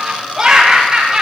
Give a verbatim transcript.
(no speech)